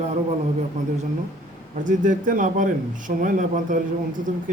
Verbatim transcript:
আরও ভালো হবে আপনাদের জন্য। আর যদি দেখতে না পারেন, সময় না পান, তাহলে অন্তত